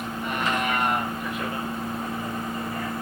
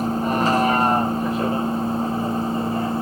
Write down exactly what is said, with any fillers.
(no speech)